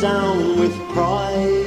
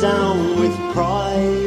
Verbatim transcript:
down with pride.